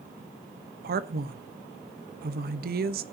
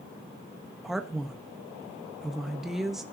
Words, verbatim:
Part one of Ideas